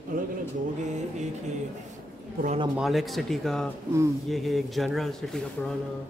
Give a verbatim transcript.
अलग अलग लोग हैं, एक ही पुराना मालिक सिटी का, ये है एक जनरल सिटी का पुराना,